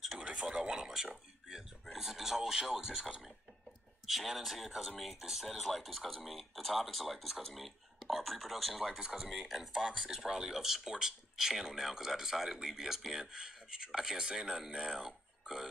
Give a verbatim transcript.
To do what the fuck I want on my show. This, this whole show exists because of me. Shannon's here because of me. This set is like this because of me. The topics are like this because of me. Our pre-production is like this because of me. And Fox is probably a sports channel now because I decided to leave E S P N. That's true. I can't say nothing now.